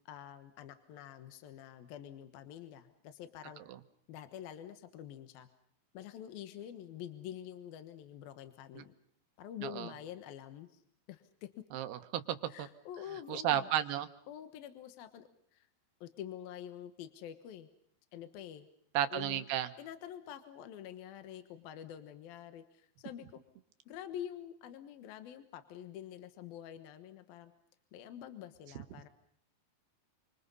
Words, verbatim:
um, anak na gusto na gano'n yung pamilya. Kasi parang Totoo. dati lalo na sa probinsya, malaking issue yun, eh, big deal yung gano'n, eh, yung broken Hmm, family. Parang buong oo. bayan alam, gano'n. Oo. Oo, buong ba Usapan 'no? oo, pinag-uusapan. Ultimo nga yung teacher ko, eh, ano pa, eh, Tatanungin yung ka? tinatanong pa kung ano nangyari, kung paano daw nangyari. Sabi ko, grabe yung alam mo yung grabe yung papel din nila sa buhay namin na parang may ambag ba sila para